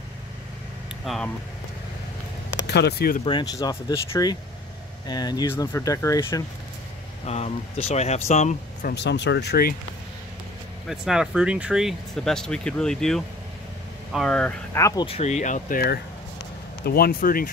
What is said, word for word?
Um, cut a few of the branches off of this tree and use them for decoration, um, just so I have some from some sort of tree. It's not a fruiting tree, it's the best we could really do. Our apple tree out there, the one fruiting tree